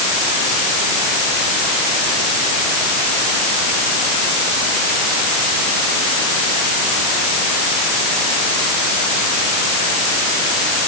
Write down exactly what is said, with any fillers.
(no speech)